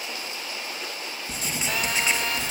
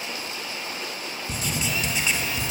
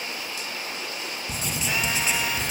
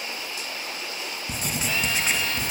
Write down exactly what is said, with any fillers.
(no speech)